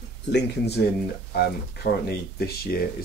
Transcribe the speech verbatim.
Lincoln's Inn um, currently this year is